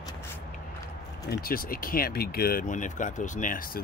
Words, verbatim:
And just, it can't be good when they've got those nasty